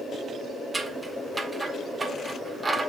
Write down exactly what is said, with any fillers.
(no speech)